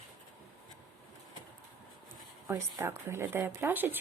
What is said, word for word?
Ось так виглядає пляшечка.